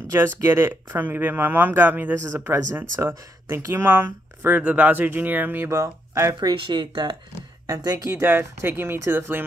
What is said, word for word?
just get it from eBay. My mom got me this as a present, so thank you, Mom, for the Bowser Junior amiibo. I appreciate that. And thank you, Dad, for taking me to the flea market.